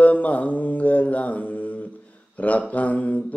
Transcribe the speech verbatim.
मंगलं रक्षन्तु